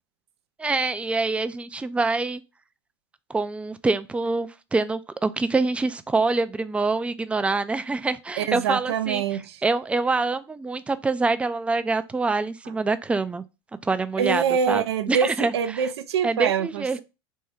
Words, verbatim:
É, e aí a gente vai, com o tempo, tendo o que que a gente escolhe abrir mão e ignorar, né. Eu falo assim, Exatamente. eu eu a amo muito, apesar dela largar a toalha em cima da cama, a toalha molhada, sabe. É, desse é desse É tipo? É, desse jeito. você